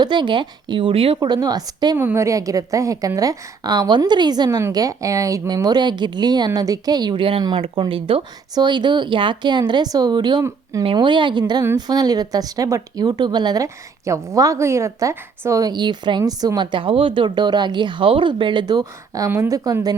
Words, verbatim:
ಜೊತೆಗೆ ಈ ವಿಡಿಯೋ ಕೂಡ ಅಷ್ಟೇ ಮೆಮೊರಿ ಆಗಿರುತ್ತೆ. ಯಾಕಂದರೆ ಒಂದು ರೀಸನ್ ನನಗೆ ಇದು ಮೆಮೊರಿ ಆಗಿರಲಿ ಅನ್ನೋದಕ್ಕೆ ಈ ವಿಡಿಯೋ ನಾನು ಮಾಡ್ಕೊಂಡಿದ್ದು. ಸೊ ಇದು ಯಾಕೆ ಅಂದರೆ, ಸೊ ವಿಡಿಯೋ ಮೆಮೊರಿ ಆಗಿಂದರೆ ನನ್ನ ಫೋನಲ್ಲಿ ಇರುತ್ತೆ ಅಷ್ಟೇ, ಬಟ್ ಯೂಟ್ಯೂಬಲ್ಲಾದರೆ ಯಾವಾಗೂ ಇರುತ್ತೆ. ಸೊ ಈ ಫ್ರೆಂಡ್ಸು ಮತ್ತು ಅವ್ರು ದೊಡ್ಡವರಾಗಿ ಅವ್ರದ್ದು ಬೆಳೆದು ಮುಂದಕ್ಕೊಂದು